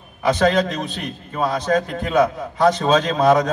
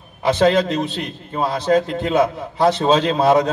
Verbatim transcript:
अशा या दिवशी किंवा अशा या तिथीला हा शिवाजी महाराज